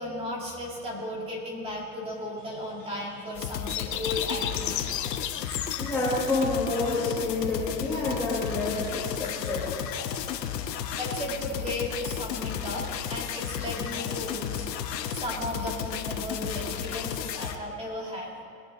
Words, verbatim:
You're not stressed about getting back to the hotel on time for some scheduled activity. Yeah, for me, I was feeling lazy and unexpected. That's a good way to sum it up, and it's led me to some of the most memorable experiences I have ever had.